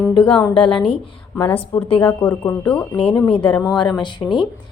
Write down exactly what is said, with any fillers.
నిండుగా ఉండాలని మనస్ఫూర్తిగా కోరుకుంటూ నేను మీ ధర్మవరం అశ్విని.